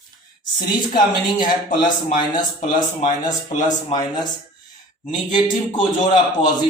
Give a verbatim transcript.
Series का meaning है plus minus plus minus plus minus, negative को जोड़ा पॉजिटिव।